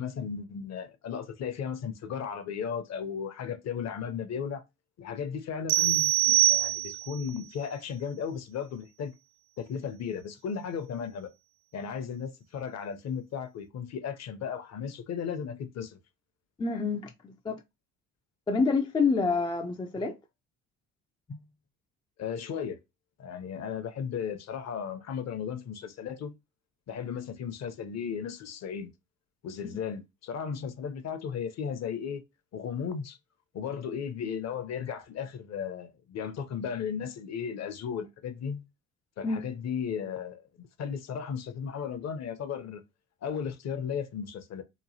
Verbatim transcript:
مثلا لقطه تلاقي فيها مثلا انفجار عربيات او حاجه بتولع، مبنى بيولع. الحاجات دي فعلا يعني بتكون فيها اكشن جامد قوي، بس برضه بتحتاج تكلفه كبيره. بس كل حاجه وثمنها بقى. يعني عايز الناس تتفرج على الفيلم بتاعك ويكون فيه اكشن بقى وحماس وكده، لازم اكيد تصرف. إمم، إمم، بالضبط. طب أنت ليك في المسلسلات؟ آه شويه. يعني انا بحب بصراحه محمد رمضان في مسلسلاته. بحب مثلا في مسلسل ليه نصر الصعيد والزلزال. بصراحه المسلسلات بتاعته هي فيها زي ايه، غموض، وبرضه ايه بي- اللي هو بيرجع في الاخر آه، بينتقم بقى من الناس الايه الاذوه والحاجات دي. إمم. فالحاجات دي آه، بتخلي الصراحه مسلسلات محمد رمضان يعتبر اول اختيار ليا في المسلسلات.